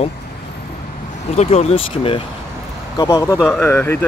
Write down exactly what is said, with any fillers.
Burada gördüyünüz kimi qabaqda da Heydər